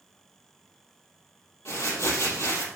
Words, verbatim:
(no speech)